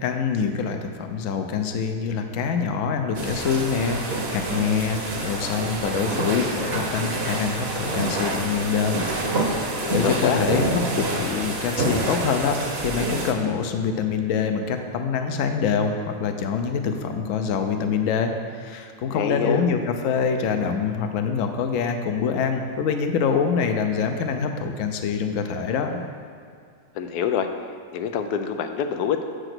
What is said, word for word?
Ăn nhiều cái loại thực phẩm giàu canxi như là cá nhỏ ăn được cả xương nè, hạt nè, đậu xanh và đậu phụ để tăng khả năng hấp thụ canxi trong nguyên đơn. Để có thể hấp thụ canxi tốt hơn đó thì bạn cũng cần bổ sung vitamin D bằng cách tắm nắng sáng đều hoặc là chọn những cái thực phẩm có giàu vitamin D. Cũng không nên Hay á, uống nhiều cà phê, trà đậm hoặc là nước ngọt có ga cùng bữa ăn, bởi vì những cái đồ uống này làm giảm khả năng hấp thụ canxi trong cơ thể đó. mình hiểu rồi. Những cái thông tin của bạn rất là hữu ích.